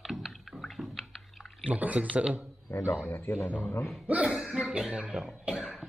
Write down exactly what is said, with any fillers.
Đỏ rực rỡ. Này đỏ nhà thiên là đỏ lắm. Thiên là đỏ.